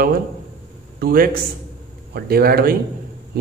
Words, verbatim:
power to x और divide by